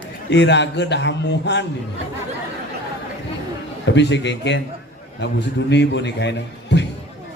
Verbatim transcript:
Iraga dahamuhan ini. Tapi si Kengken, nabu si Duni pun ni kain.